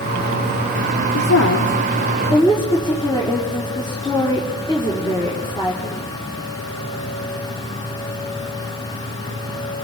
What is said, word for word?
Besides, in this particular instance, the story isn't very exciting.